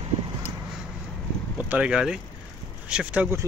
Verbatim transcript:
بطارية قاعدة شفتها قلت